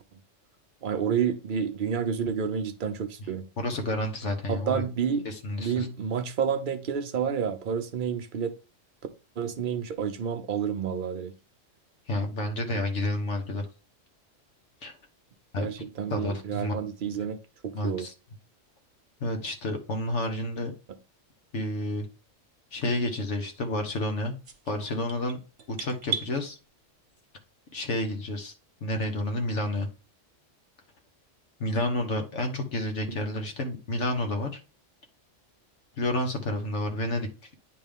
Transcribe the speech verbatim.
Ay orayı bir dünya gözüyle görmeyi cidden çok istiyorum. Orası garanti zaten ya. Orayı Hatta bir kesin bir istiyorsun. maç falan denk gelirse var ya, parası neymiş, bilet parası neymiş acımam, alırım vallahi direkt. Ya bence de ya gidelim Madrid'e. Yani Gerçekten bir inşallah Real ma Madrid'i izlemek çok iyi olur. Madrid. Evet işte onun haricinde bir şeye geçeceğiz işte Barcelona'ya. Barcelona'dan uçak yapacağız. Şeye gideceğiz. Nereydi oranı? Milano'ya. Milano'da en çok gezecek yerler işte Milano'da var. Floransa tarafında var. Venedik